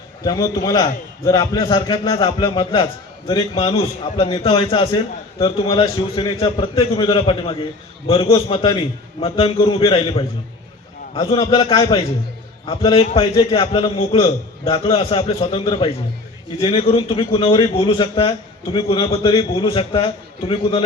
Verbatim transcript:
त्यामुळे तुम्हाला जर आपल्यासारख्यातलाच आपल्यामधलाच जर एक माणूस आपला नेता व्हायचा असेल तर तुम्हाला शिवसेनेच्या प्रत्येक उमेदवारा पाठीमागे भरघोस मतांनी मतदान करून उभे राहिले पाहिजे। अजून आपल्याला काय पाहिजे? आपल्याला एक पाहिजे की आपल्याला मोकळं ढाकळं असं आपले स्वातंत्र्य पाहिजे की जेणेकरून तुम्ही कुणावरही बोलू शकता, तुम्ही कुणाबद्दलही बोलू शकता, तुम्ही कुणाला